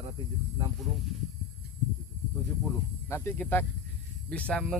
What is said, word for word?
enam puluh tujuh puluh. Nanti kita bisa